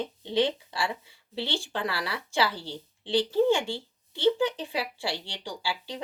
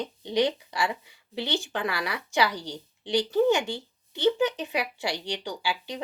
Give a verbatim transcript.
लेकर ब्लीच बनाना चाहिए। लेकिन यदि तीव्र इफेक्ट चाहिए तो एक्टिव